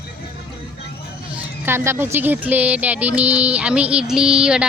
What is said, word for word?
कांदा भजी घेतले डॅडीनी. आम्ही इडली वडा